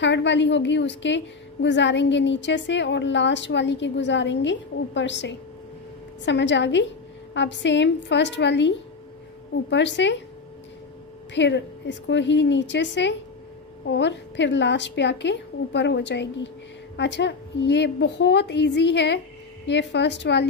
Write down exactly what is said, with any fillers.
Third वाली होगी उसके गुजारेंगे नीचे से और लास्ट वाली के गुजारेंगे ऊपर से। समझ आ गई? अब सेम फर्स्ट वाली ऊपर से, फिर इसको ही नीचे से और फिर लास्ट पे आके ऊपर हो जाएगी। अच्छा, ये बहुत इजी है ये फर्स्ट वाली